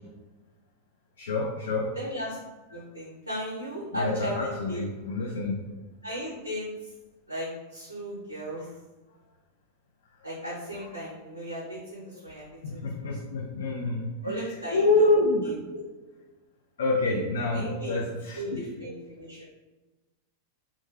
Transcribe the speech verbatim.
Sure, sure. Let me ask you something. Can you Yeah, that, actually that's date? okay. I'm listening. Can you date like two girls like at the same time? You know, you're dating this one, you're dating this person. Or let me say that you don't date. Okay, Can you now be in let's. two different relations?